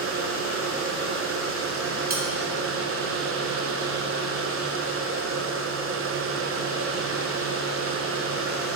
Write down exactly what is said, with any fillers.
(no speech)